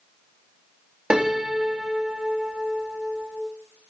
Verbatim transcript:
(no speech)